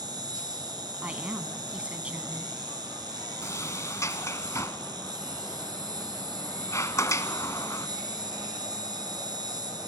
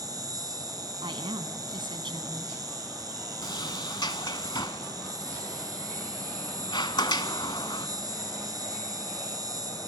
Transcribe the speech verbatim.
I am, he said gently.